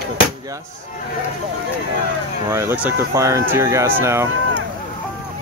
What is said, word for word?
The tear gas. All right, looks like they're firing tear gas now.